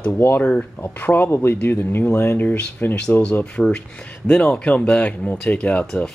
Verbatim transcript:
The water, I'll probably do the Newlanders, finish those up first. Then I'll come back and we'll take out uh,